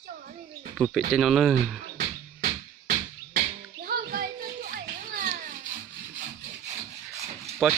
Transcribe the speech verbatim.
Pupit trên nó nữa.